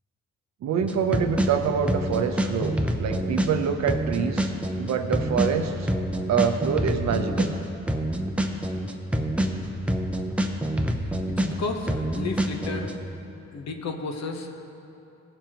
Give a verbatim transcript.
Moving forward, we will talk about the forest floor. Like people look at trees, but the forest uh, floor is magical. It's because leaf litter decomposes